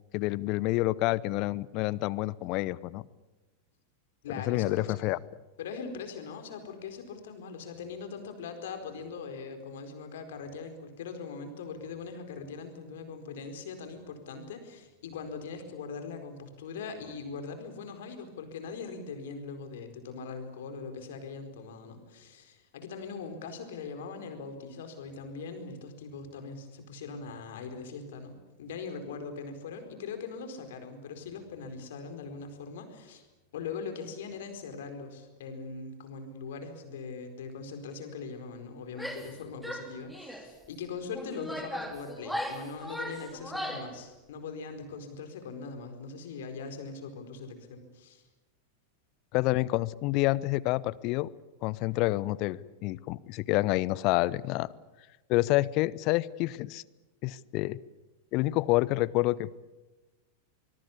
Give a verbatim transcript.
que del, del medio local que no eran, no eran tan buenos como ellos, pues, ¿no? Pero esa Claro, eliminatoria fue sí. fea. Pero es el precio, ¿no? O sea, ¿por qué se portan mal? O sea, teniendo tanta plata, pudiendo, eh, como decimos acá, carretear en cualquier otro momento, ¿por qué te pones a carretear antes de una competencia tan importante y cuando tienes que guardar la compostura y guardar los buenos hábitos? Porque nadie rinde bien luego de, de tomar alcohol o lo que sea que hayan tomado, ¿no? Aquí también hubo un caso que le llamaban el bautizazo y también estos tipos también se pusieron a, a ir de fiesta, ¿no? Ya ni recuerdo quiénes fueron y creo que no los sacaron, pero sí los penalizaron de alguna forma. O luego lo que hacían era encerrarlos en, como en lugares de, de concentración que le llamaban, ¿no? Obviamente de forma positiva. Y que con suerte los dejaban jugar play, ¿no? No, no tenían acceso a nada más. No podían desconcentrarse con nada más. No sé si allá hacen eso con tu selección. Acá también con- un día antes de cada partido concentran en un hotel y, como, y se quedan ahí, no salen, nada. Pero ¿sabes qué? ¿Sabes qué? Es- Este, el único jugador que recuerdo que